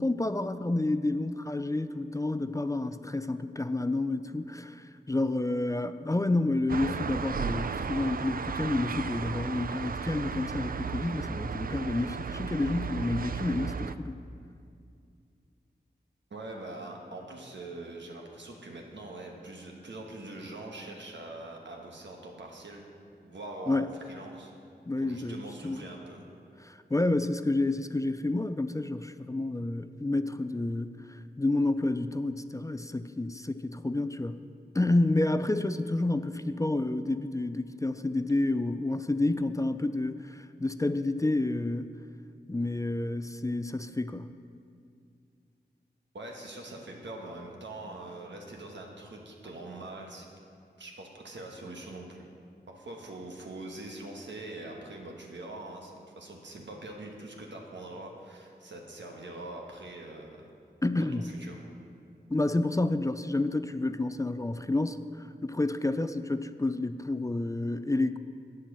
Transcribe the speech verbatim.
pour pas avoir à faire des, des longs trajets tout le temps, de pas avoir un stress un peu permanent et tout. Genre, euh, ah ouais, non, moi, le, le fait d'avoir euh, trouvé un boulot plus calme, le fait de- d'avoir eu une période calme comme ça avec le Covid, là, ça va être hyper bénéfique. Je sais qu'il y a des gens qui l'ont mal vécu, mais moi, c'était trop bien. Ouais, bah, en plus, euh, j'ai l'impression que maintenant, ouais, plus, de plus en plus de gens cherchent à, à bosser en temps partiel, voire Ouais, en freelance, pour ouais, je- justement souffler un peu. Ouais, bah, c'est ce que j'ai, c'est ce que j'ai fait moi. Comme ça, genre, je suis vraiment euh, maître de, de mon emploi du temps, et cetera. Et c'est ça qui, c'est ça qui est trop bien, tu vois. Mais après, tu vois, c'est toujours un peu flippant euh, au début de, de quitter un C D D ou, ou un C D I quand t'as un peu de, de stabilité. Euh, mais euh, c'est, ça se fait, quoi. Ouais, c'est sûr, ça fait peur, mais en même temps, euh, rester dans un truc qui te rend mal, c'est- je pense pas que c'est la solution non plus. Parfois, faut, faut oser se lancer et après, bah, tu verras, hein. C'est- De toute façon, c'est pas perdu. Tout ce que tu apprendras, ça te servira après euh, dans ton futur. Bah, c'est pour ça, en fait, genre, si jamais toi, tu veux te lancer un jour en freelance, le premier truc à faire, c'est, tu vois, tu poses les pour euh, et les